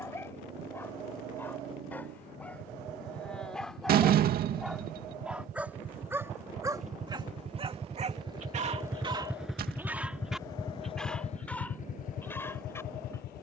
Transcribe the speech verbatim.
(no speech)